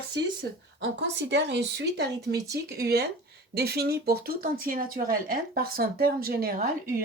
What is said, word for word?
Exercice, on considère une suite arithmétique U n définie pour tout entier naturel n par son terme général U n.